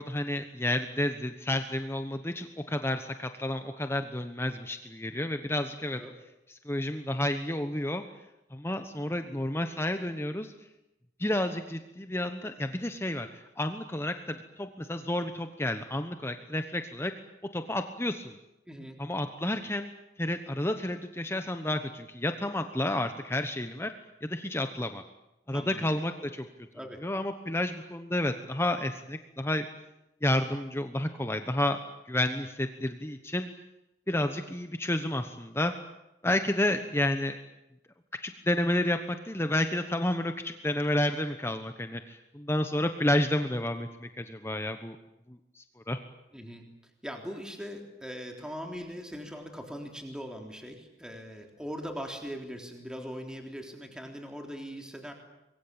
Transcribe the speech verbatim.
hani, yerde ze sert zemin olmadığı için o kadar sakatlanan, o kadar dönmezmiş gibi geliyor ve birazcık evet, Evet. psikolojim daha iyi oluyor ama sonra normal sahaya dönüyoruz. Birazcık ciddi bir anda ya, bir de şey var, anlık olarak tabii top mesela zor bir top geldi. Anlık olarak, refleks olarak o topa atlıyorsun Hı hı. ama atlarken tere arada tereddüt yaşarsan daha kötü çünkü ya tam atla, artık her şeyini ver ya da hiç atlama. Arada Anladım. kalmak da çok kötü Tabii. oluyor ama plaj bu konuda evet, daha esnek, daha yardımcı ol daha kolay, daha güvenli hissettirdiği için birazcık iyi bir çözüm aslında. Belki de, yani, küçük denemeleri yapmak değil de belki de tamamen o küçük denemelerde mi kalmak, hani, bundan sonra plajda mı devam etmek acaba ya bu bu spora? Hı hı. Ya, bu, işte, eee, tamamıyla senin şu anda kafanın içinde olan bir şey. Eee, orada başlayabilirsin, biraz oynayabilirsin ve kendini orada iyi hisseder